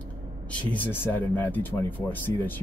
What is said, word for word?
Jesus said in Matthew twenty-four, see that you